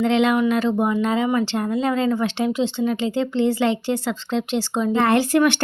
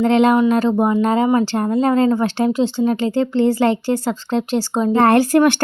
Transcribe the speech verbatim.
అందరూ ఎలా ఉన్నారు? బాగున్నారా? మన ఛానల్ ఎవరైనా ఫస్ట్ టైం చూస్తున్నట్లయితే ప్లీజ్ లైక్ చేసి సబ్స్క్రైబ్ చేసుకోండి. రాయలసీమ